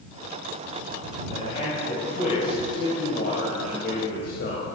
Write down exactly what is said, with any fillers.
And the actual Twix is in the water and waiting for the stone.